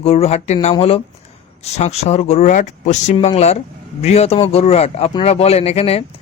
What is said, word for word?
গরুর হাটটির নাম হলো শাঁকশহর গরুর হাট, পশ্চিমবাংলার বৃহত্তম গরুর হাট। আপনারা বলেন এখানে